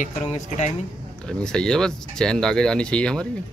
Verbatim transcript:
Check करूँगा इसकी timing timing सही है, बस चैन आगे आनी चाहिए हमारी।